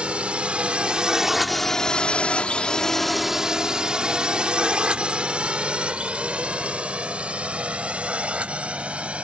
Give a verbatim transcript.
(no speech)